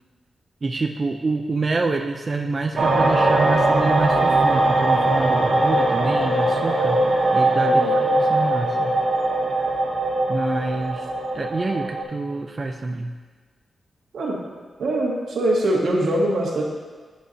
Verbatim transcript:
E tipo, o, o mel, ele serve mais pra deixar a massa dele mais fofinha, porque uma forma de gordura também, de açúcar, ele dá, ele faz isso na massa. Mas, é, e aí, o que que tu faz também? Mano, é, só isso, eu, eu jogo bastante.